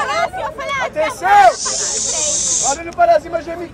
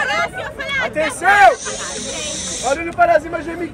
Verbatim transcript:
Atenção! Barulho para cima, G M.